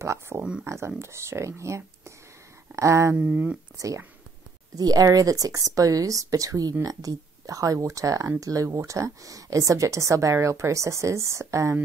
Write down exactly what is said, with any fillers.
platform, as I'm just showing here. Um, so yeah, the area that's exposed between the high water and low water is subject to subaerial processes. Um,